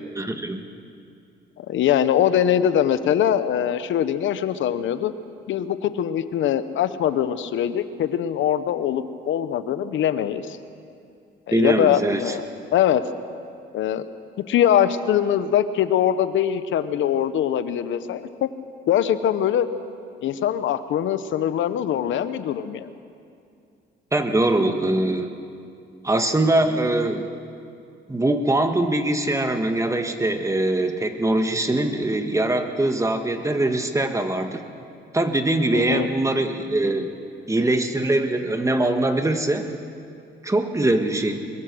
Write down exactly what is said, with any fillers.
Yani o deneyde de mesela e, Schrödinger şunu savunuyordu. Biz bu kutunun içine açmadığımız sürece kedinin orada olup olmadığını bilemeyiz. E, ya da evet. E, evet. E, kutuyu açtığımızda kedi orada değilken bile orada olabilir vesaire. Gerçekten böyle insanın aklını, sınırlarını zorlayan bir durum yani. Tabii doğru. Ee, aslında e, bu kuantum bilgisayarının ya da işte e, teknolojisinin e, yarattığı zafiyetler ve riskler de vardır. Tabii dediğim gibi eğer bunları e, iyileştirilebilir, önlem alınabilirse çok güzel bir şey.